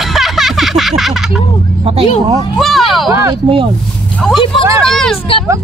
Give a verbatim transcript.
Patay mo. Wow! Bakit mo yun? Hindi mo na